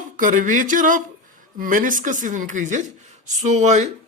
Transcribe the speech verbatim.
curvature of meniscus increases, so I